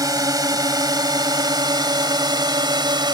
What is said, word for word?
(no speech)